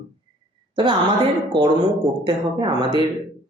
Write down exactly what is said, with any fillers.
তবে আমাদের কর্ম করতে হবে, আমাদের